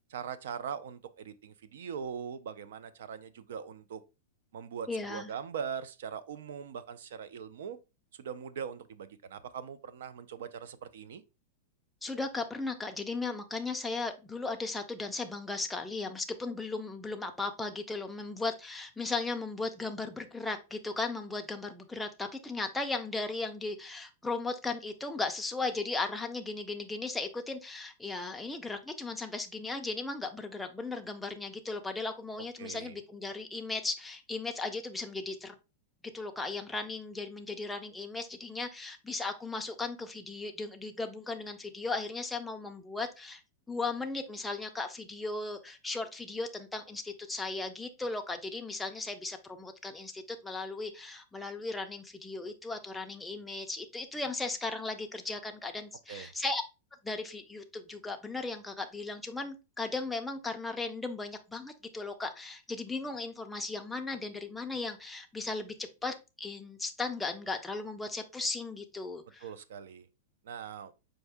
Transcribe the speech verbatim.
cara-cara untuk editing video, bagaimana caranya juga untuk membuat sebuah Iya. gambar secara umum, bahkan secara ilmu, sudah mudah untuk dibagikan. Apa kamu pernah mencoba cara seperti ini? Sudah Kak, pernah Kak. Jadi mia makanya saya dulu ada satu dan saya bangga sekali ya, meskipun belum belum apa-apa gitu loh, membuat misalnya membuat gambar bergerak gitu kan, membuat gambar bergerak, tapi ternyata yang dari yang dipromotkan itu nggak sesuai. Jadi arahannya gini gini gini, saya ikutin, ya ini geraknya cuma sampai segini aja, ini mah nggak bergerak bener gambarnya gitu loh. Padahal aku maunya tuh Oke. misalnya bikin dari image, image aja itu bisa menjadi ter gitu loh Kak, yang running jadi menjadi running image, jadinya bisa aku masukkan ke video deng digabungkan dengan video, akhirnya saya mau membuat dua menit misalnya Kak, video short video tentang institut saya, gitu loh Kak. Jadi misalnya saya bisa promotkan institut melalui melalui running video itu atau running image, itu itu yang saya sekarang lagi kerjakan Kak, dan s Oke. saya upload dari vi YouTube juga, bener yang Kakak bilang, cuman kadang memang karena random banyak banget gitu loh Kak, jadi bingung informasi yang mana dan dari mana yang bisa lebih cepat, instan, nggak nggak terlalu membuat saya pusing gitu. Betul sekali. Nah